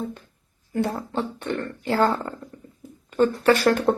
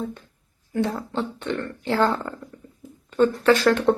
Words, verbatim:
От, да, от я, от те, що я таке